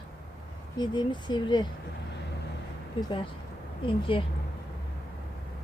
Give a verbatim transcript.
Yediğimiz sivri biber, ince.